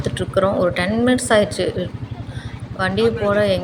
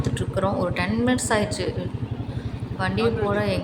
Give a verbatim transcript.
பார்த்துட்ருக்குறோம். ஒரு ten minutes ஆயிடுச்சு வண்டியை போட.